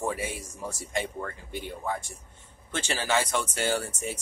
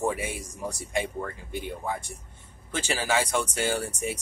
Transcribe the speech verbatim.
four days is mostly paperwork and video watching. Put you in a nice hotel in Texas.